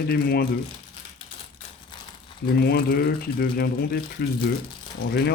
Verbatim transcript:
les moins deux. Les moins deux qui deviendront des plus deux. En général,